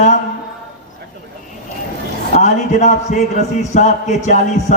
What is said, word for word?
आली जनाब शेख रशीद साहब के चालीस